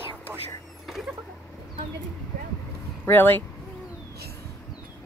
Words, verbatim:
Can't push her. I'm gonna be grounded. Really?